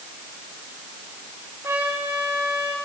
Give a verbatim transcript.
(no speech)